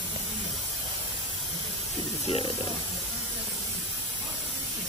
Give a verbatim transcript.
是这样的。